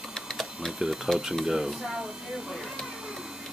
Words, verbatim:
Make it a touch and go.